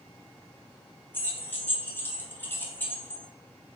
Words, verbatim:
(no speech)